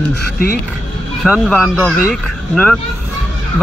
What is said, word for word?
Steg, Fernwanderweg, ne?